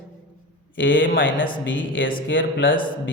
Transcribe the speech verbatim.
A minus B A square plus B